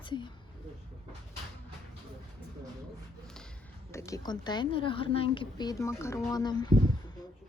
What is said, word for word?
акції. Такі контейнери гарненькі під макарони.